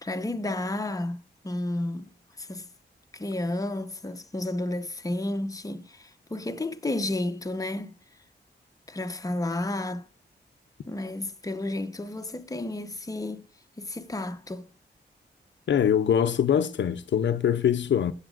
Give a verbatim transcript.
para lidar com essas crianças, com os adolescentes, porque tem que ter jeito, né, para falar, mas pelo jeito você tem esse esse tato. É, eu gosto bastante, estou me aperfeiçoando.